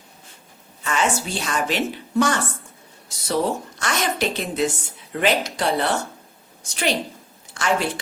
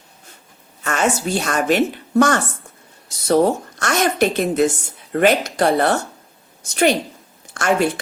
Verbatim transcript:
as we have in mask. So I have taken this red color string. I will